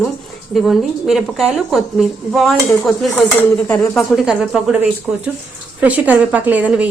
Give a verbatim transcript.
ఇదిగోండి మిరపకాయలు, కొత్తిమీర బాగుంటుంది. కొత్తిమీర కొంచెం ఇంకా కరివేపాకు ఉంటే కరివేపాకు కూడా వేసుకోవచ్చు. ఫ్రెష్ కరివేపాకు లేదని